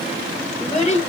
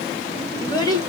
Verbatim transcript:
You ready?